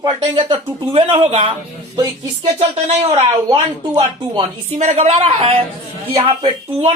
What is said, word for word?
पलटेंगे तो to to ना होगा, तो किसके चलते नहीं हो रहा है, वन टू और टू वन, इसी में गड़बड़ा रहा है कि यहाँ पे टू वन